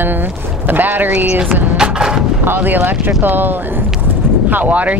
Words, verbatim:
and the batteries and all the electrical and hot water